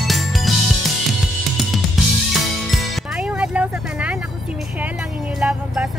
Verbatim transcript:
Maayong adlaw sa tanan, ako si Michelle, ang inyong love ambassador